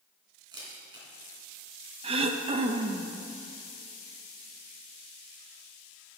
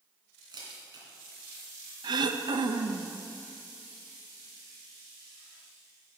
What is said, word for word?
(no speech)